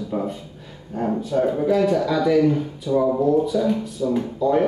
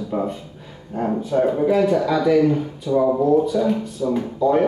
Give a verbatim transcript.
above. Um, so we're going to add in to our water some oil.